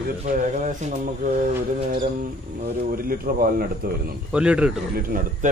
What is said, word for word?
ഇതിപ്പോൾ ഏകദേശം നമുക്ക് ഒരു നേരം ഒരു ഒരു ലിറ്റർ പാലിനടുത്ത് വരുന്നുണ്ട്. ഒരു ലിറ്റർ കിട്ടും. ഒരു ലിറ്ററിനടുത്ത്